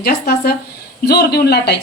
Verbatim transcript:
जास्त असं जोर देऊन लाटायचं.